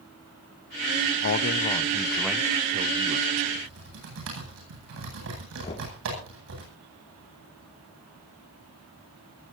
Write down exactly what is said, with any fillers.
All day long he drank till he was